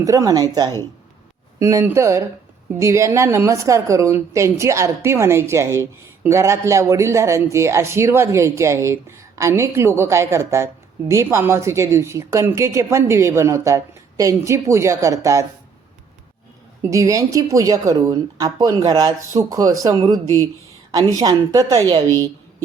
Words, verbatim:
मंत्र म्हणायचा आहे. नंतर दिव्यांना नमस्कार करून त्यांची आरती म्हणायची आहे. घरातल्या वडीलधाऱ्यांचे आशीर्वाद घ्यायचे आहेत. अनेक लोक काय करतात, दीप अमावस्येच्या दिवशी कणकेचे पण दिवे बनवतात, त्यांची पूजा करतात. दिव्यांची पूजा करून आपण घरात सुख, समृद्धी आणि शांतता यावी